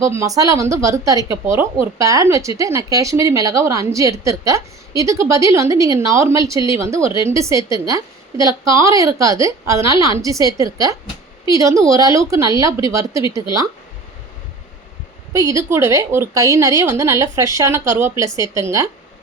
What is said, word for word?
இப்போ மசாலா வந்து வறுத்தரைக்க போகிறோம். ஒரு பேன் வச்சுட்டு நான் காஷ்மீரி மிளகாய் ஒரு அஞ்சு எடுத்திருக்கேன். இதுக்கு பதில் வந்து நீங்கள் நார்மல் சில்லி வந்து ஒரு ரெண்டு சேர்த்துங்க. இதில் காரம் இருக்காது, அதனால் நான் அஞ்சு சேர்த்துருக்கேன். இப்போ இது வந்து ஓரளவுக்கு நல்லா இப்படி வறுத்து விட்டுக்கலாம். இப்போ இது கூடவே ஒரு கை நிறைய வந்து நல்ல ஃப்ரெஷ்ஷான கருவேப்பிலை சேர்த்துங்க.